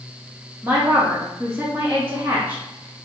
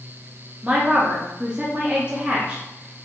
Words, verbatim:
My robber, who set my egg to hatch!